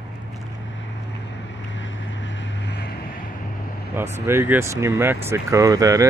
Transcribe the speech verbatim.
Las Vegas, New Mexico, that is.